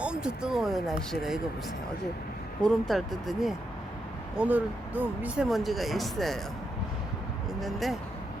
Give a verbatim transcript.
엄청 뜨거워요. 날씨가. 이거 보세요. 어제 보름달 뜨더니 오늘은 또 미세먼지가 있어요. 있는데